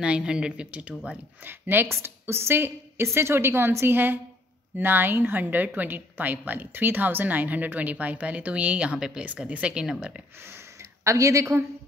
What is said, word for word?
Nine hundred fifty to वाली। Next उससे इससे छोटी कौन सी है, नाइन हंड्रेड ट्वेंटी फाइव वाली, three thousand nine hundred twenty five वाली, तो ये यहाँ पे प्लेस कर दी सेकेंड नंबर पे। अब ये देखो